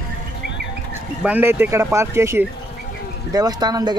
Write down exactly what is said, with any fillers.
బండి అయితే ఇక్కడ పార్క్ చేసి దేవస్థానం దగ్గర